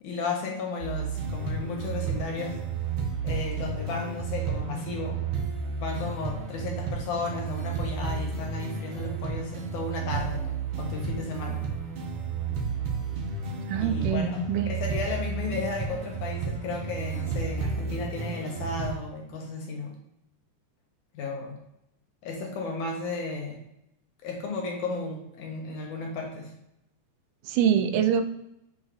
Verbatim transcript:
y lo hace como en, los, como en muchos recitarios eh, donde van, no sé, como masivo, van como trescientas personas a una pollada y están ahí friendo los pollos toda una tarde o todo el fin de semana. Ah, y okay. Bueno, bien. Esa sería la misma idea en otros países, creo que, no sé, en Argentina tienen el asado, cosas así, ¿no? Pero eso es como más de, es como bien común en, en algunas partes. Sí, eso